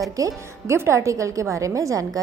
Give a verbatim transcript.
करके gift article के बारे में जानकारी